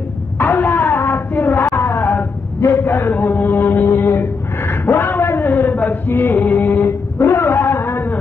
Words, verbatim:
على اعتراف ذكر المنير وهو البشير